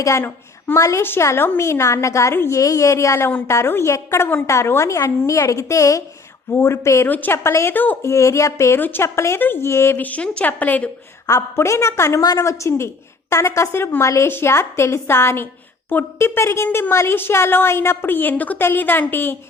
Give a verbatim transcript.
అడిగాను. మలేషియాలో మీ నాన్నగారు ఏ ఏరియాలో ఉంటారు, ఎక్కడ ఉంటారు అని అన్నీ అడిగితే ఊరు పేరు చెప్పలేదు, ఏరియా పేరు చెప్పలేదు, ఏ విషయం చెప్పలేదు. అప్పుడే నాకు అనుమానం వచ్చింది, తనకు అసలు మలేషియా తెలుసా అని. పుట్టి పెరిగింది మలేషియాలో అయినప్పుడు ఎందుకు తెలియదంటే